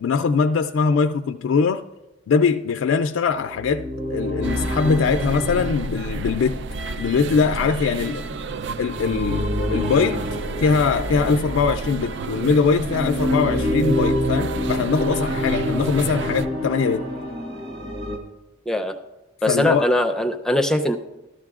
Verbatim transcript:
بناخد ماده اسمها مايكرو كنترولر. ده بي- بيخلينا نشتغل على حاجات ال- المساحات بتاعتها مثلا بال- بالبت. بالبت ده عارف يعني ال ال ال البايت فيها فيها ألف وأربعة وعشرين بت، والميجا بايت فيها ألف وأربعة وعشرين بايت، فاهم؟ فاحنا بناخد اصلا حاجه، احنا بناخد مثلا حاجات ثمانية بت. يا بس فاللي انا هو انا انا انا شايف ان